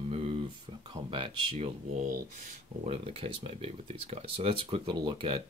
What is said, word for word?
move, combat, shield wall, or whatever the case may be with these guys. So that's a quick little look at